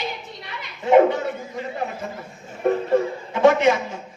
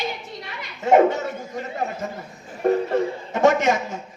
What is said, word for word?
याची ना रे हे उडाडू तू थोडं का ठरला मोठी आज्ञा